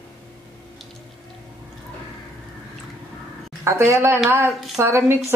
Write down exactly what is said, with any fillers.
आता याला आहे ना सारं मिक्स